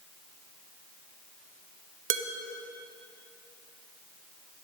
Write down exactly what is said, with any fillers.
(no speech)